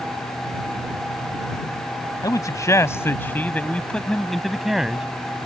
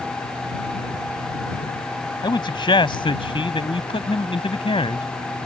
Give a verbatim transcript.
I would suggest, said she, that we put him into the carriage.